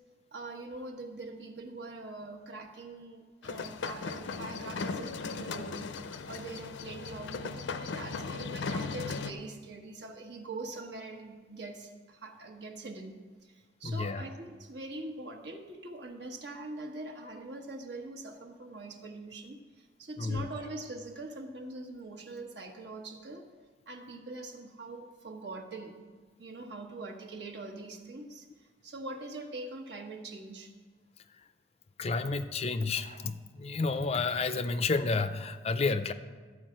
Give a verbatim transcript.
Uh, you know that there are people who are uh, cracking uh, high practices or there are plenty of it. That's that's very scary. So he goes somewhere and gets ha- gets hidden. So I Yeah. think it's very important to understand that there are animals as well who suffer from noise pollution. So it's not Yes. always physical. Sometimes it's emotional and psychological, and people have somehow forgotten, you know, how to articulate all these things. So what is your take on climate change? Climate change. You know, uh, as I mentioned uh, earlier,